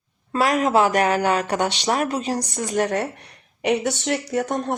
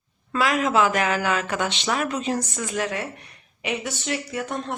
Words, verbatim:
Merhaba değerli arkadaşlar. Bugün sizlere evde sürekli yatan